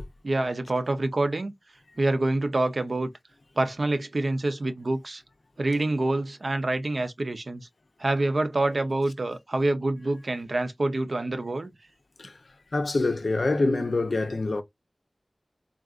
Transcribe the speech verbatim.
Yeah, as a part of recording, we are going to talk about personal experiences with books, reading goals, and writing aspirations. Have you ever thought about uh, how a good book can transport you to another world? Absolutely. I remember getting lost